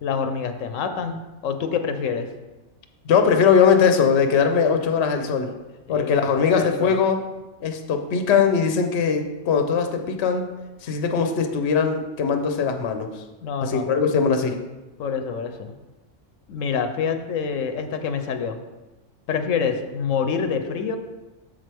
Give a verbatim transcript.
las hormigas te matan. ¿O tú qué prefieres? Yo prefiero obviamente eso, de quedarme ocho horas al sol, porque las hormigas de fuego, esto pican y dicen que cuando todas te pican, se siente como si te estuvieran quemándose las manos. No, Así, por no. algo se llaman así. Por eso, por eso. Mira, fíjate esta que me salió. ¿Prefieres morir de frío